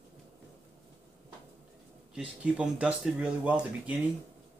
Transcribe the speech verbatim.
Just keep them dusted really well at the beginning.